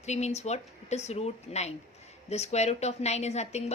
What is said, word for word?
three means what? It is root nine. The square root of nine is nothing but